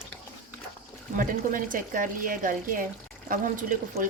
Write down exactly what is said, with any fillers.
Mutton को मैंने check कर लिया है, गल गया है। अब हम चूल्हे को फुल